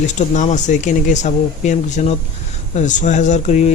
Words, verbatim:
লিষ্টত নাম আছে কেনেকৈ চাব পি এম কিষাণত ছয় হাজাৰ কৰি